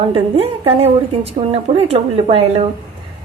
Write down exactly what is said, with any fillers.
ఉంటుంది. కానీ ఉడికించుకున్నప్పుడు ఇట్లా ఉల్లిపాయలు